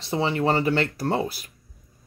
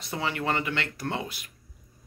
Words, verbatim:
the one you wanted to make the most.